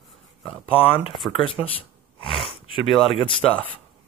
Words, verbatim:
uh, pond for Christmas. Should be a lot of good stuff.